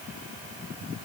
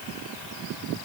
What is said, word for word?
(no speech)